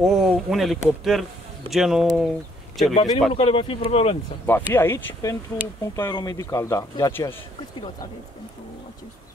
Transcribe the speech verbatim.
o, un elicopter genul celui va veni unul care va fi pe Florența. Va fi aici pentru punctul aeromedical, da. Cât, de aceeași. Câți piloți aveți pentru acești?